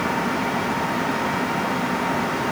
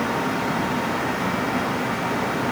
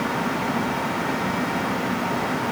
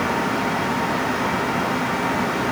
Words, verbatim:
(no speech)